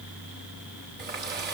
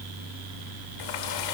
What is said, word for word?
(no speech)